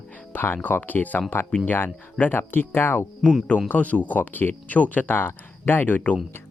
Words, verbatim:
ผ่านขอบเขตสัมผัสวิญญาณระดับที่เก้ามุ่งตรงเข้าสู่ขอบเขตโชคชะตาได้โดยตรง